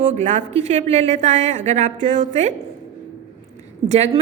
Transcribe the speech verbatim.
वो ग्लास की शेप ले लेता है। अगर आप जो है उसे जग में